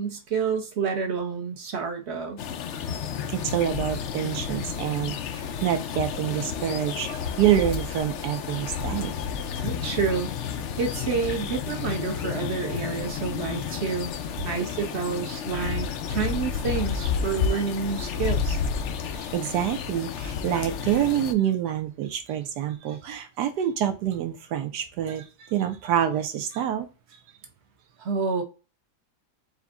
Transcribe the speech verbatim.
skills, let alone start off. I can tell you about patience and not getting discouraged. You learn from every mistake. True. It's a good reminder for other areas of life too. I suppose, like tiny things for learning new skills. Exactly. Like learning a new language, for example. I've been dabbling in French, but you know, progress is slow. Oh,